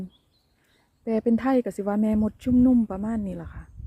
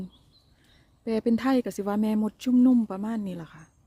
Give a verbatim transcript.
แปลเป็นไทยก็สิว่าแม่มดชุ่มนุ่มประมาณนี้ล่ะค่ะ